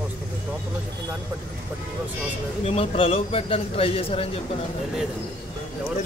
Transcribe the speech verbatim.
వస్తుంది. పేపర్లో చెప్పిన దాన్ని పట్టి పట్టించుకోవాల్సిన అవసరం లేదు. మిమ్మల్ని ప్రలోభ పెట్టడానికి ట్రై చేశారని చెప్పాను. లేదండి, ఎవరు